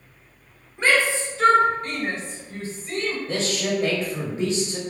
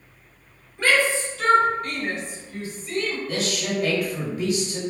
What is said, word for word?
Mister Penis, you seem... This ship ain't for beasts and